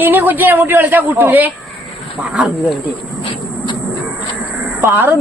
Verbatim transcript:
ഇനി കുറ്റിയെ മുട്ടി വിളിച്ചാ കൂട്ടൂലേ? പാറു പാറു